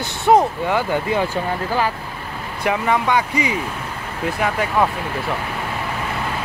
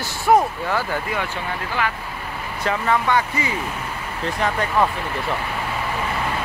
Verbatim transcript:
Besok ya, jadi ojo nganti telat. Jam enam pagi, bisnya take off ini besok.